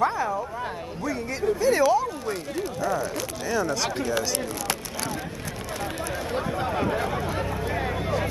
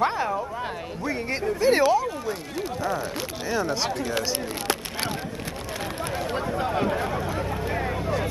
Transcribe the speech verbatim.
Wow. Right. We can get the video over with. Alright. Damn, that's a big ass thing.